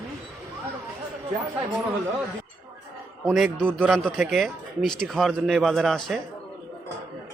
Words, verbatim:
অনেক দূর দূরান্ত থেকে মিষ্টি খাওয়ার জন্য এই বাজারে আসে।